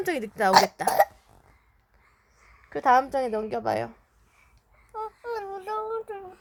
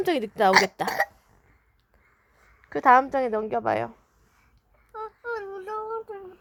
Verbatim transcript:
장이 늦게 나오겠다. 그 다음 장에 넘겨봐요.